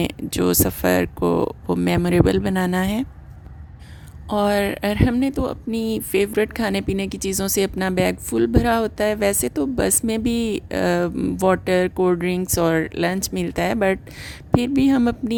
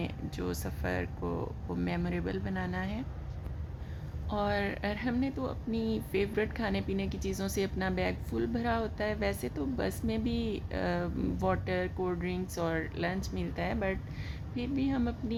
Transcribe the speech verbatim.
जो सफ़र को वो मेमोरेबल बनाना है। और हमने तो अपनी फ़ेवरेट खाने पीने की चीज़ों से अपना बैग फुल भरा होता है। वैसे तो बस में भी वाटर, कोल्ड ड्रिंक्स और लंच मिलता है, बट फिर भी हम अपनी